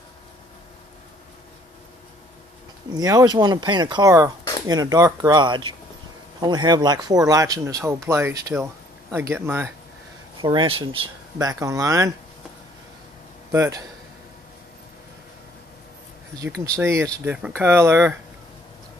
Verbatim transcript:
You always want to paint a car in a dark garage. I only have like four lights in this whole place till I get my fluorescents back online. But as you can see, it's a different color.